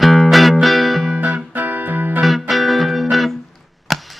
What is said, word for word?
(no speech)